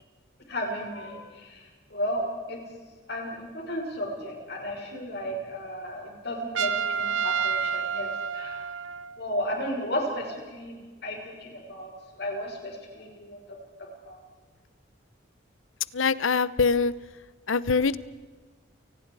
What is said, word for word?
having me. Well, it's an important subject, and I feel like uh, it doesn't get enough attention. Yes. Well, I don't know what specifically are you thinking about. Like, what specifically do you want to talk about? Like I have been, I've been reading.